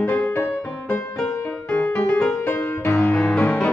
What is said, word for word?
(no speech)